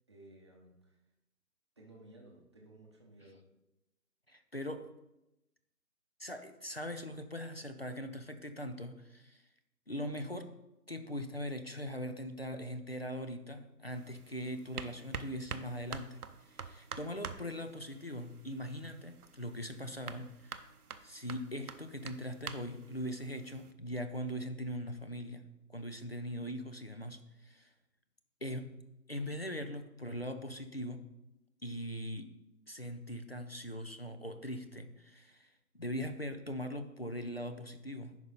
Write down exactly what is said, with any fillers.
Em, tengo miedo, tengo mucho miedo. Pero, sa- ¿sabes lo que puedes hacer para que no te afecte tanto? Lo mejor que pudiste haber hecho es haberte enta- enterado ahorita antes que tu relación estuviese más adelante. Tómalo por el lado positivo. Imagínate lo que se pasaba si esto que te enteraste hoy lo hubieses hecho ya cuando hubiesen tenido una familia, cuando hubiesen tenido hijos y demás. Eh, en vez de verlo por el lado positivo y sentirte ansioso o triste, deberías ver, tomarlo por el lado positivo.